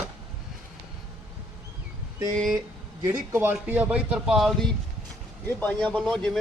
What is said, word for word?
ਤੇ ਜਿਹੜੀ ਕੁਆਲਿਟੀ ਆ ਬਾਈ ਤਰਪਾਲ ਦੀ, ਇਹ ਬਾਈਆਂ ਵੱਲੋਂ ਜਿਵੇਂ